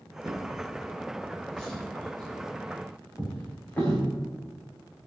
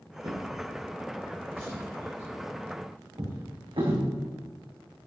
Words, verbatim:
(no speech)